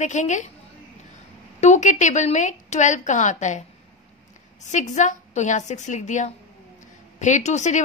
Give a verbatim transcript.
देखेंगे टू के टेबल में ट्वेल्व कहाँ आता है, सिक्स जा, तो यहाँ सिक्स लिख दिया, फिर टू से